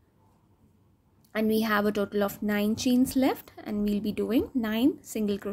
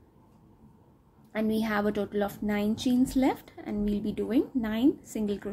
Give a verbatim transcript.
and we have a total of nine chains left, and we'll be doing nine single crochet.